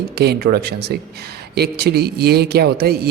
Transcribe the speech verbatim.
के इंट्रोडक्शन से। एक्चुअली ये क्या होता है,